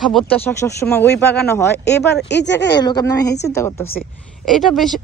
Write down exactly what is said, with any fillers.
ভর্তা শাক সবসময় ওই বাগানো হয়, এবার এই জায়গায় এলো কেমন আমি এই চিন্তা করতেছি। এইটা বেশ